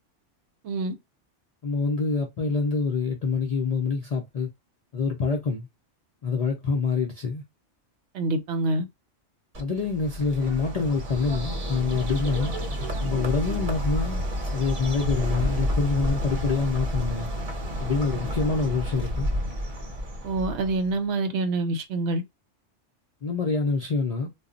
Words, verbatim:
ம். நம்ம வந்து அப்பைலேருந்து ஒரு எட்டு மணிக்கு, ஒன்பது மணிக்கு சாப்ட்டு, அது ஒரு பழக்கம். அது வழக்கமா மாறிடுச்சு. கண்டிப்பாங்க. அதுலயும் சில சில மாற்றங்கள் பண்ணணும். நம்ம எப்படின்னா, நம்ம உடனே மாத்தனா, அது நடைபெறலாம். இல்ல கொஞ்சம் கொஞ்சம் படிப்படியா மாத்தணும். அப்படின்னு ஒரு முக்கியமான ஒரு விஷயம் இருக்கு. ஓ! அது என்ன மாதிரியான விஷயங்கள்? என்ன மாரியான விஷயம்னா